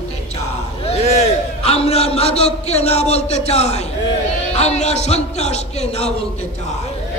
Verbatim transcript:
আমরা মাদককে না বলতে চাই, আমরা সন্ত্রাসকে না বলতে চাই।